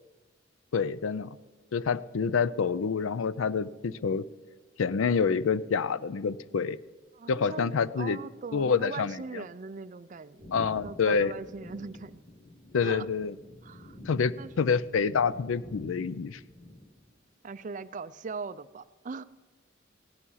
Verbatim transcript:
腿在那，就是他其实在走路，然后他的气球前面有一个假的那个腿，就好像他自己哦，懂，有坐在点外上面一样。星人的那种感觉，啊，外国的外对，星人的感觉。对对对对，特别那特别肥大、特别鼓的一个衣服。还是来搞笑的吧？